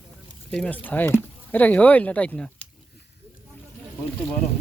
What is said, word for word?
এই মাছ থাকে এটা কি হইল না টাইট না